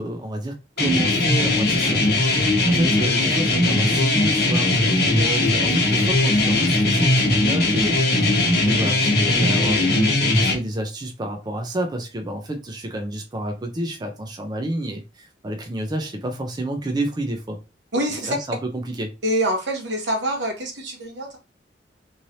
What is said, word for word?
on va dire, commencer à partir sur une en fait, heu, des fois, ça commençait le soir, heu, et heu, en fait, des fois, quand je dormais, c'était sensible et et voilà, j'aimerais avoir des des astuces par rapport à ça parce que, bah, en fait, je fais quand même du sport à côté, je fais attention à ma ligne et bah, le grignotage, c'est pas forcément que des fruits des fois Oui, c'est et là, ça c'est un peu compliqué. et en fait, je voulais savoir, heu, qu'est-ce que tu grignotes?